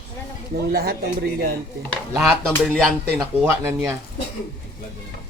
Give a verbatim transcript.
Ng lahat ng brilyante. Lahat ng brilyante nakuha na niya.